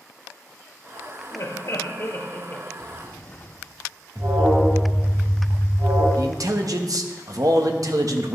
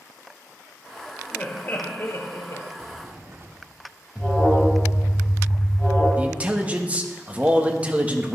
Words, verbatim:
The intelligence of all intelligent